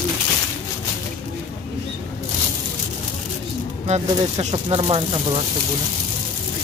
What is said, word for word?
Надо дивитися, щоб нормально була цибуля.